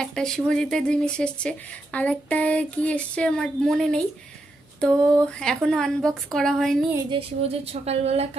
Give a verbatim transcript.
একটা শিবজিতের জিনিস এসছে, আর একটা কি এসছে আমার মনে নেই, তো এখনো আনবক্স করা হয়নি। এই যে শিবজিৎ সকালবেলা